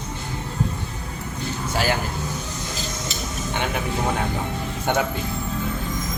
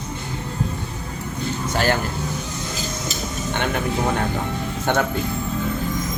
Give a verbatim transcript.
Sayang eh. Alam namin kung ano ito. Sarap eh.